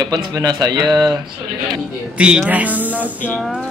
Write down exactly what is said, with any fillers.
Telepon sebenar saya. Tidak.